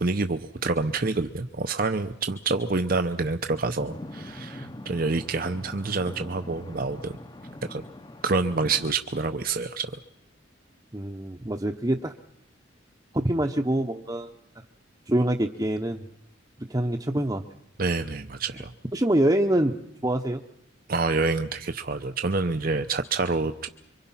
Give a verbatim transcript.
분위기 보고 들어가는 편이거든요. 어, 사람이 좀 적어 보인다 하면 그냥 들어가서 좀 여유 있게 한, 한두 잔은 좀 하고 나오든 약간 그런 방식으로 접근을 하고 있어요, 저는. 음, 맞아요. 그게 딱 커피 마시고 뭔가 딱 조용하게 있기에는 그렇게 하는 게 최고인 것 같아요. 네네, 맞아요. 혹시 뭐 여행은 좋아하세요? 아, 여행 되게 좋아하죠. 저는 이제 자차로